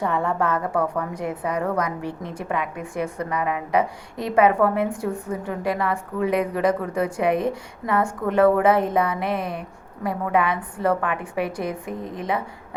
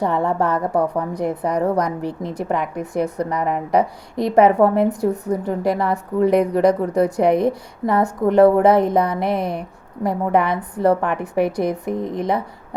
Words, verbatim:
చాలా బాగా పర్ఫామ్ చేశారు. వన్ వీక్ నుంచి ప్రాక్టీస్ చేస్తున్నారంట. ఈ పెర్ఫార్మెన్స్ చూస్తుంటుంటే నా స్కూల్ డేస్ కూడా గుర్తొచ్చాయి. నా స్కూల్లో కూడా ఇలానే మేము డ్యాన్స్లో పార్టిసిపేట్ చేసి ఇలా